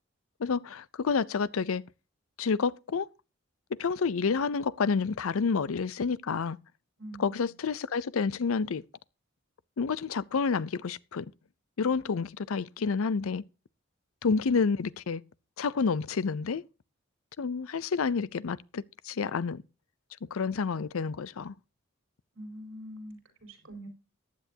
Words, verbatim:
그래서 그거 자체가 되게 즐겁고 이 평소 일하는 것과는 좀 다른 머리를 쓰니까 음. 거기서 스트레스가 해소되는 측면도 있고 뭔가 좀 작품을 남기고 싶은 요런 동기도 다 있기는 한데 동기는 이렇게 차고 넘치는데 좀 할 시간이 이렇게 맞득치 않은 좀 그런 상황이 되는 거죠. 음 그러시군요.